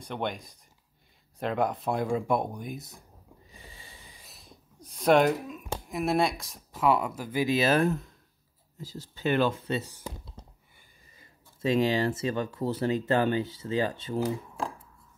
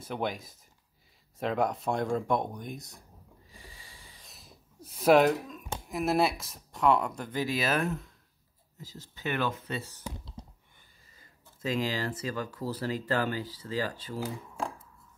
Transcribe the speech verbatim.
It's a waste. They're about a fiver a bottle, these. So in the next part of the video, let's just peel off this thing here and see if I've caused any damage to the actual